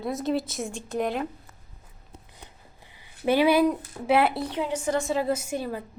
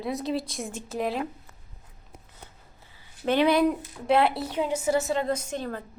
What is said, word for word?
Gördüğünüz gibi çizdiklerim. Benim en ben ilk önce sıra sıra göstereyim.